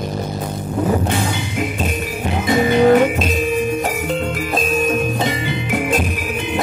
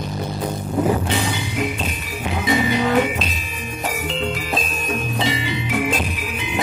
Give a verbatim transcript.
(no speech)